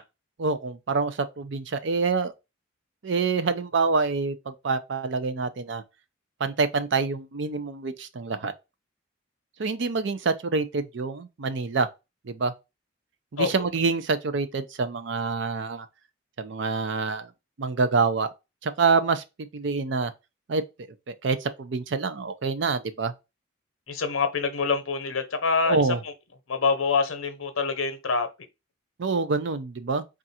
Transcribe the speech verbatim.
Oo, kung parang sa probinsya, eh, eh, halimbawa, eh, pagpapalagay natin na pantay-pantay yung minimum wage ng lahat. So, hindi maging saturated yung Manila, 'di ba? Hindi siya Oo. magiging saturated sa mga sa mga manggagawa, tsaka mas pipiliin na ay pe pe kahit sa probinsya lang okey na, 'di ba? Yung sa mga pinagmulan po nila, tsaka isa Oo, po, mababawasan din po talaga yung traffic. oo, gano'n, 'di ba?